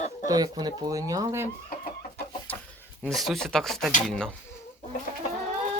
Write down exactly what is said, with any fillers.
То, як вони полиняли, несуться так стабільно.